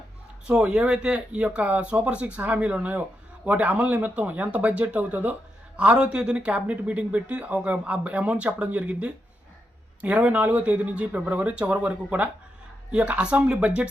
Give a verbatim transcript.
So ఏవైతే ఈ యొక్క సూపర్ సిక్స్ హామీలు ఉన్నాయో వాటి అమలు నిమిత్తం ఎంత బడ్జెట్ అవుతుందో ఆరో తేదీని క్యాబినెట్ మీటింగ్ పెట్టి ఒక అమౌంట్ చెప్పడం జరిగింది. ఇరవై నాలుగో తేదీ నుంచి ఫిబ్రవరి చివరి వరకు కూడా ఈ యొక్క అసెంబ్లీ బడ్జెట్